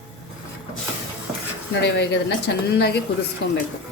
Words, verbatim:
ನೋಡಿ, ಇವಾಗ ಇದನ್ನು ಚೆನ್ನಾಗಿ ಕುದಿಸ್ಕೊಬೇಕು.